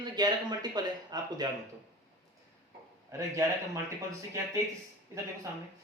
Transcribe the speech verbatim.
ग्यारह का मल्टीपल है, आपको ध्यान हो तो। अरे ग्यारह का मल्टीपल से क्या तैंतीस, इधर देखो सामने